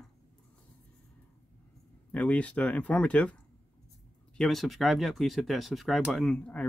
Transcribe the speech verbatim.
at least uh, informative. If you haven't subscribed yet, please hit that subscribe button. I